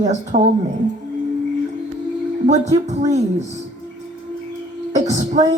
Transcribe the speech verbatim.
has told me. Would you please explain